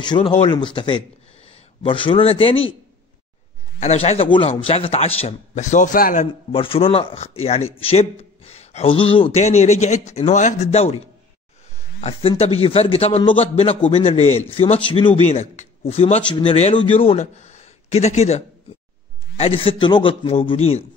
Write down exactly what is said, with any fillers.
برشلونه هو اللي مستفاد. برشلونه تاني انا مش عايز اقولها ومش عايز اتعشم، بس هو فعلا برشلونه يعني شبه حظوظه تاني رجعت ان هو هياخد الدوري. اصل انت بيجي فرق تمن نقط بينك وبين الريال، في ماتش بينه وبينك وفي ماتش بين الريال وجيرونا، كده كده ادي ست نقط موجودين.